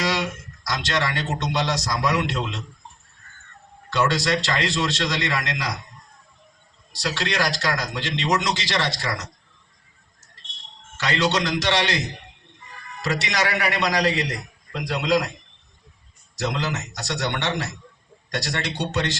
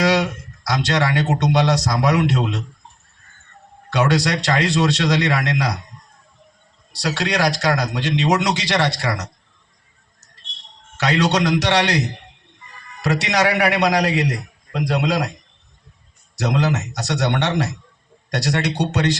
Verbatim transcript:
आमच्या राणे कुटुंबाला सांभाळून ठेवलं. गावडेसाहेब चाळीस वर्ष झाली राणेंना सक्रिय राजकारणात, म्हणजे निवडणुकीच्या राजकारणात. काही लोक नंतर आले, प्रतिनारायण राणे म्हणायला गेले, पण जमलं नाही जमलं नाही असं जमणार नाही. त्याच्यासाठी खूप परिश्रम